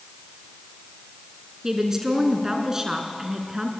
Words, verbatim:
He had been strolling about the shop, and had come